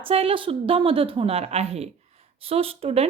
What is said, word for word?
वाचायला सुद्धा मदत होणार आहे. So student